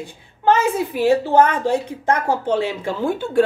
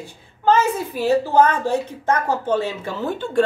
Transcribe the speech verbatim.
Mas, enfim, Eduardo aí que tá com uma polêmica muito grande.